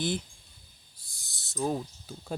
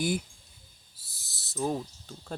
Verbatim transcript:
E solto. Cadê?